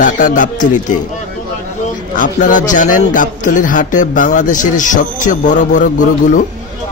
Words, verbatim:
ঢাকা গাবতলীতে। আপনারা জানেন গাবতলীর হাটে বাংলাদেশের সবচেয়ে বড় বড় গরুগুলো